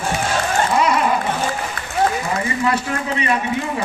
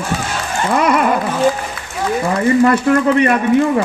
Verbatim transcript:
हाँ इन मास्टरों को भी याद नहीं होगा।